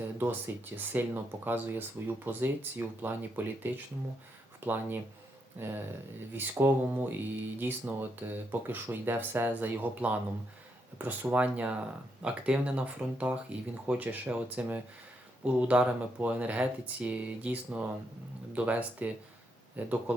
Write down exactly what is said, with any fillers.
досить сильно показує свою позицію в плані політичному, в плані е, військовому, і дійсно от, е, поки що йде все за його планом. Просування активне на фронтах, і він хоче ще оцими ударами по енергетиці дійсно довести до